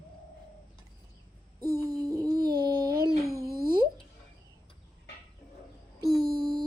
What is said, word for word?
E